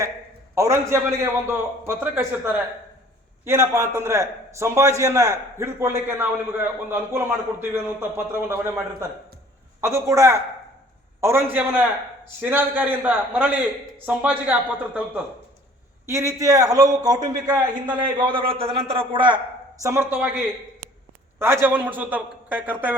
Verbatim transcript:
ಔರಂಗಜೇಬನಿಗೆ ಒಂದು ಪತ್ರ ಕಳಿಸಿರ್ತಾರೆ. ಏನಪ್ಪಾ ಅಂತಂದ್ರೆ ಸಂಭಾಜಿಯನ್ನ ಹಿಡಿದುಕೊಳ್ಳಲಿಕ್ಕೆ ನಾವು ನಿಮಗೆ ಒಂದು ಅನುಕೂಲ ಮಾಡಿಕೊಡ್ತೀವಿ ಅನ್ನುವಂಥ ಪತ್ರವನ್ನು ರವಾನೆ ಮಾಡಿರ್ತಾರೆ. ಅದು ಕೂಡ ಔರಂಗಜೇಬನ ಸೇನಾಧಿಕಾರಿಯಿಂದ ಮರಳಿ ಸಂಭಾಜಿಗೆ ಆ ಪತ್ರ ತಲುಪ್ತದೆ. ಈ ರೀತಿಯ ಹಲವು ಕೌಟುಂಬಿಕ ಹಿನ್ನೆಲೆ ವಿವಾದಗಳ ತದನಂತರ ಕೂಡ ಸಮರ್ಥವಾಗಿ ರಾಜ್ಯವನ್ನು ಮುಡಿಸುವಂಥ ಕರ್ತವ್ಯ